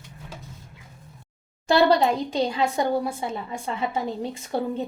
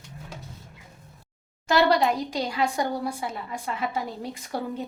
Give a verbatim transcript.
तर बघा इथे हा सर्व मसाला असा हाताने मिक्स करून घेतला.